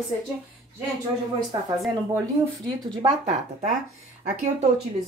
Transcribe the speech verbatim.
Receitinha. Gente, hoje eu vou estar fazendo um bolinho frito de batata, tá? Aqui eu tô utilizando